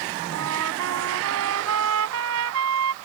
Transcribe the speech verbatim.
(no speech)